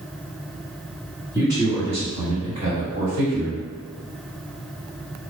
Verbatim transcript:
You too are disappointed at Cabot or figure